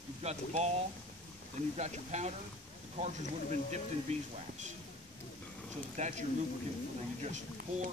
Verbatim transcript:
you've got the ball, then you've got your powder. The cartridge would have been dipped in beeswax. So that that's your lubricant. You just pour